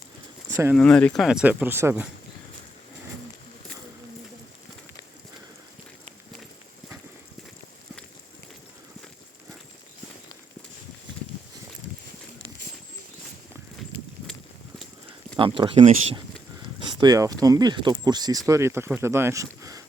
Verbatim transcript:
Це я не нарікаю, це я про себе. Там трохи нижче стояв автомобіль, хто в курсі історії, так виглядає, що